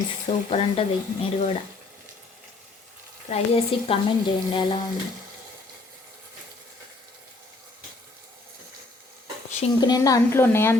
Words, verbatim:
Super ఉంటుంది. మీరు కూడా ట్రై చేసి కామెంట్ చేయండి ఎలా ఉంది. షింక్ నిండా అంట్లు ఉన్నాయి.